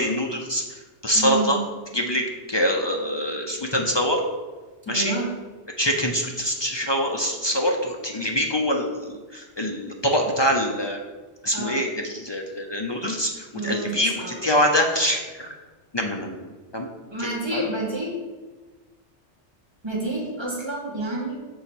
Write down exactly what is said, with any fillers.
النودلز بالسلطه تجيب لك سويت اند ساور ماشي، تشيكن سويت ساور تقلبيه جوه الطبق بتاع اسمه ايه النودلز وتقلبيه وتديها واحده نم نم نم ما دي ما دي ما دي اصلا يعني